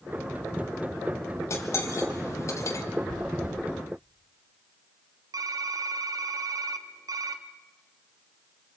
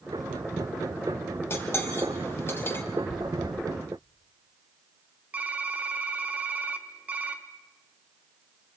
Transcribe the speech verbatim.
(no speech)